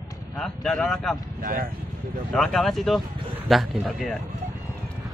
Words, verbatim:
Hah? Dah, dah rakam? Dah. Dah rakam kat situ? Dah, tidak. Okey dah.